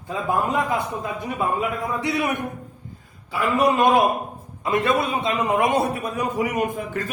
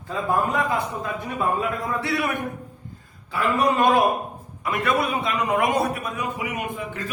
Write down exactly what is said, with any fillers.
তাহলে বামলা কাস্ত, তার জন্য বামলাটাকে আমরা দিয়ে দিলাম এখানে। কাণ্ড নরম, আমি যা বললাম কাণ্ড নরমও হতে পারে, যেমন ফণী মনসা